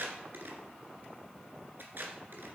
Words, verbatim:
(no speech)